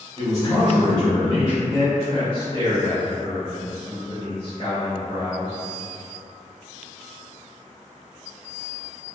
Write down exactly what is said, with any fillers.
It was contrary to her nature. Ned Trent stared after her from beneath scowling brows.